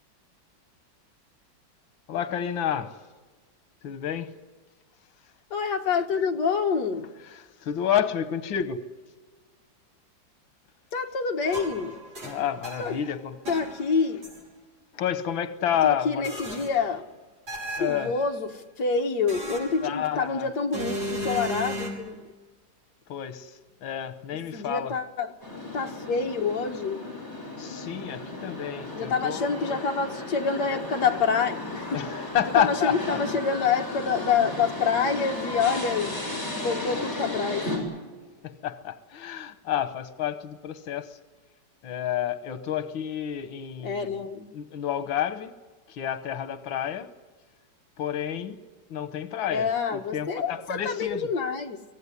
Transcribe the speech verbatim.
Olá, Karina. Tudo bem? Oi, Rafael, tudo bom? Tudo ótimo, e contigo? Tá tudo bem. Ah, maravilha. Tô aqui. Pois, como é que tá? Tô aqui nesse dia chuvoso, feio. Ontem ah. tava um dia tão bonito, ensolarado. Pois, é, nem me Esse fala. Dia tá, tá feio hoje. Sim, aqui também. Já tava achando que já tava chegando a época da praia. Tava achando que tava chegando a época da, da, das praias e olha, voltou tudo pra trás. Ah, faz parte do processo. É, eu tô aqui em, é, no Algarve, que é a terra da praia, porém não tem praia. É, o você, tempo tá você parecido. Tá bem demais.